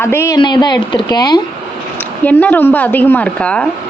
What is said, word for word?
அதே எண்ணெய் தான் எடுத்திருக்கேன். எண்ணெய் ரொம்ப அதிகமாக இருக்கா?